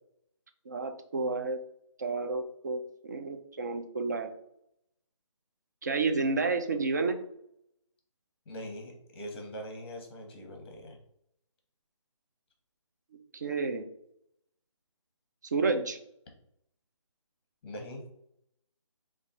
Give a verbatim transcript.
रात को आए, तारों को छाए, चांद को लाए। क्या ये जिंदा है, इसमें जीवन है? नहीं, ये जिंदा नहीं है, इसमें जीवन नहीं है। के सूरज। नहीं।